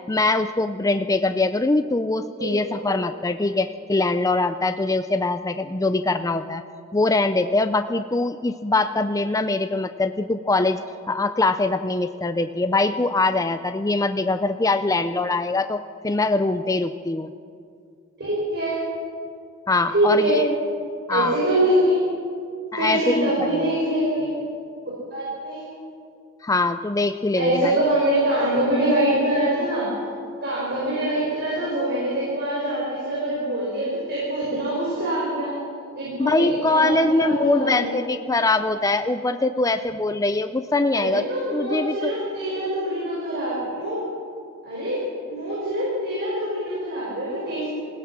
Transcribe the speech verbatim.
मैं उसको रेंट पे कर दिया करूंगी, तू वो चीजें सफर मत कर, ठीक है, कि लैंडलॉर्ड आता है तुझे उससे बहस है जो भी करना होता है वो रहन देते हैं। और बाकी तू इस बात का ब्लेम ना मेरे पे मत कर कि तू कॉलेज क्लासेस अपनी मिस कर देती है। भाई तू आ जाया कर, ये मत दिखा कर कि आज लैंडलॉर्ड आएगा तो फिर मैं रूम पे ही रुकती हूँ। हाँ और ठीक है, ये, ऐसे हाँ, कर लेंगे, फिर ऐसे से ही तब कर भी लेंगे। देख लेंगे, कोई बात नहीं। हाँ तो देख ही लेंगे ऐसे भाई। तो हमने काम को भी डिवाइड करा था, काम का भी डिवाइड करा था, वो मैंने तेरे को आज आके सब बोल दिया, फिर तेरे को इतना गुस्सा आ गया, इतना भाई बेकार कॉलेज में बेकार मूड वैसे भी खराब होता है, ऊपर से तू ऐसे बोल रही है, गुस्सा नहीं आएगा? अरे तो तुझे मूड भी तो। सिर्फ तेरा थोड़ी ना खराब है, ओ, अरे मूड सिर्फ तेरा थोड़ी ना खराब है, मैं तेज